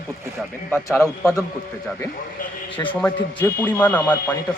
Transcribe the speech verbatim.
করতে যাবেন বা চারা উৎপাদন করতে যাবেন সে সময় ঠিক যে পরিমাণ আমার পানিটা